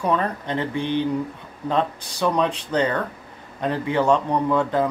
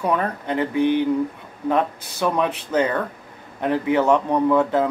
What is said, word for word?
corner, and it'd be not so much there, and it'd be a lot more mud down